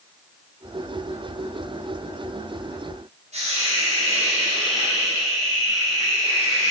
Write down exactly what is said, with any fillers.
(no speech)